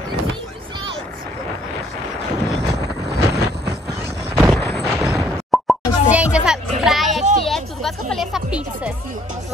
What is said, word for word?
Gente, essa praia aqui é tudo. Quase que eu falei essa pizza.